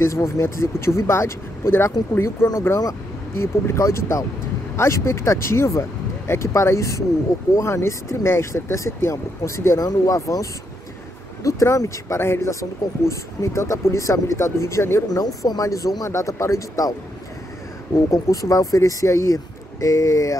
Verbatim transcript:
Desenvolvimento Executivo I B A D poderá concluir o cronograma e publicar o edital. A expectativa é que para isso ocorra nesse trimestre, até setembro, considerando o avanço do trâmite para a realização do concurso. No entanto, a Polícia Militar do Rio de Janeiro não formalizou uma data para o edital. O concurso vai oferecer aí é,